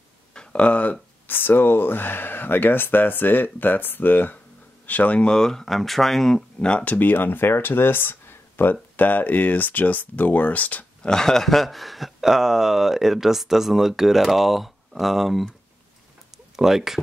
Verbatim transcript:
Uh, so I guess that's it. That's the shelling mode. I'm trying not to be unfair to this, but that is just the worst. uh, it just doesn't look good at all. Um, like,